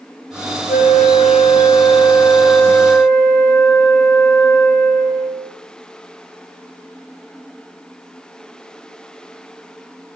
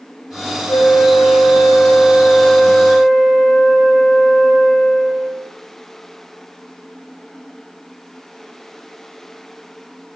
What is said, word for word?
(no speech)